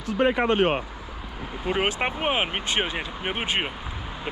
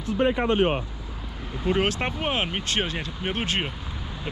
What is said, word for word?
Tudo brecado ali, ó. O Curioso tá voando. Mentira, gente. É o primeiro do dia.